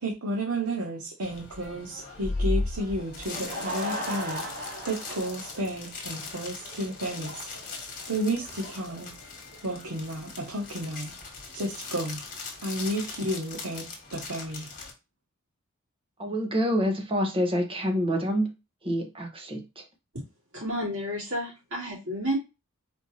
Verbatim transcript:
Take whatever letters and clues he gives you to the power hour that pulls back and forth to Venice. We waste the time walking now, uh, talking now. Just go. I'll meet you at the ferry. I will go as fast as I can, madam, he asked. Come on, Nerissa. I have met